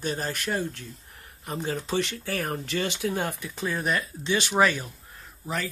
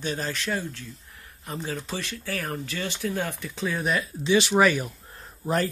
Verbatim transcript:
that I showed you. I'm going to push it down just enough to clear that this rail right